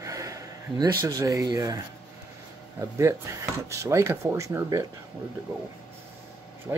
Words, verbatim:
And this is a uh, a bit. It's like a Forstner bit. Where did it go?